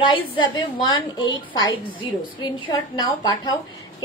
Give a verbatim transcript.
Price যাবে one eight five zero. Screenshot নাও, পাঠাও।